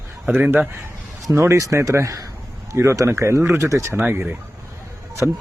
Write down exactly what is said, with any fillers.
ಅದರಿಂದ ನೋಡಿ ಸ್ನೇಹಿತರೆ, ಇರೋ ತನಕ ಎಲ್ಲರ ಜೊತೆ ಚೆನ್ನಾಗಿರಿ. ಸಂತ